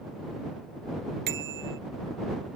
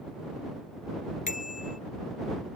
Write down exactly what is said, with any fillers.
(no speech)